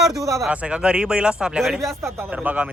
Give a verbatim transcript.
दादा असं का घरी बैल असतात आपल्याकडे असतात तर बघा